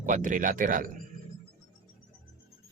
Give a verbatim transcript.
quadrilateral.